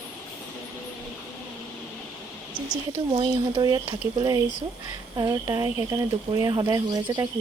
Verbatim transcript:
যিহেতু মই ইহঁতৰ ইয়াত থাকিবলৈ আহিছোঁ আৰু তাই সেইকাৰণে দুপৰীয়া সদায় শুৱে যে তাইক